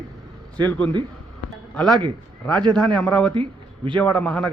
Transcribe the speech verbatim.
సేల్కొంది. అలాగే రాజధాని అమరావతి, విజయవాడ మహానగర